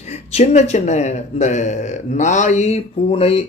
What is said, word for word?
சின்ன சின்ன இந்த நாய் பூனை